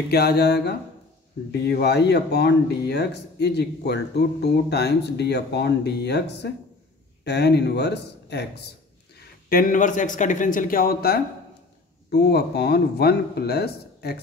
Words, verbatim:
क्या आ जाएगा, D Y upon D x is equal to two times D upon D x tan inverse x. Tan inverse x का differential क्या होता है, two upon one plus x